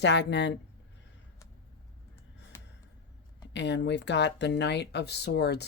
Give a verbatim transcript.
stagnant. And we've got the Knight of Swords.